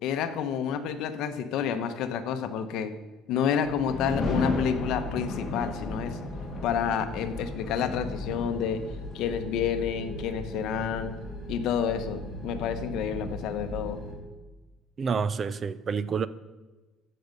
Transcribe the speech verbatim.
era como una película transitoria más que otra cosa, porque no era como tal una película principal, sino es para eh, explicar la transición de quiénes vienen, quiénes serán y todo eso. Me parece increíble a pesar de todo. No, sí, sí, película.